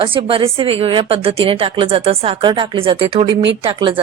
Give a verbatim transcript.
असे बरेचसे वेगवेगळ्या पद्धतीने टाकलं जातं. साखर टाकली जाते, थोडी मीठ टाकलं जातं.